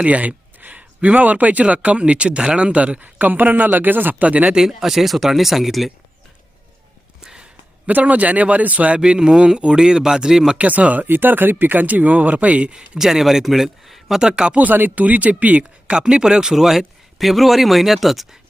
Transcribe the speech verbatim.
आली आहे। विमा भरपाईची रक्कम निश्चित झाल्यानंतर कंपन्यांना लगेचच हप्ता देण्यात येईल असे सूत्रांनी सांगितले। मित्रांनो, जानेवारीत सोयाबीन, मूग, उडीद, बाजरी, मक्यासह इतर खरीप पिकांची विमा भरपाई जानेवारीत मिळेल। मात्र कापूस आणि तुरीचे पीक कापणी प्रयोग सुरू आहेत। फेब्रुवारी महिन्यातच